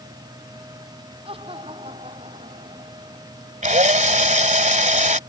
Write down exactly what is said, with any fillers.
(no speech)